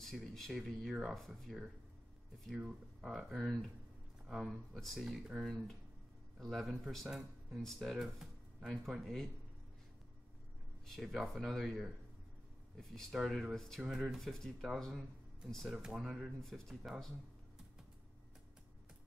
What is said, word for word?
see that you shaved a year off of your, if you uh, earned, um, let's say you earned eleven percent instead of nine point eight, shaved off another year. If you started with two hundred fifty thousand instead of one hundred fifty thousand,